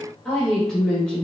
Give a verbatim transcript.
I hate to mention